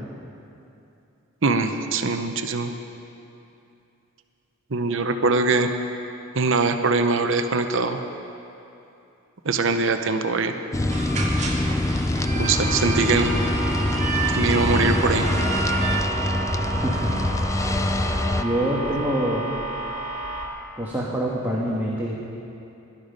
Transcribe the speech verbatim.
Mm, sí, muchísimo. Yo recuerdo que una vez por ahí me habré desconectado esa cantidad de tiempo ahí. No sé, sentí que me iba a morir por ahí. Yo tengo cosas para ocupar mi mente